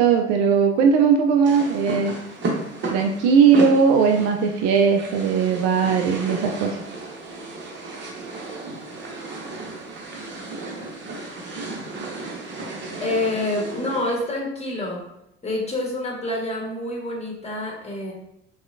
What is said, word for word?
Pero cuéntame un poco más, ¿es tranquilo o es más de fiesta, de bar y esas cosas? Eh, no, es tranquilo. De hecho, es una playa muy bonita. eh,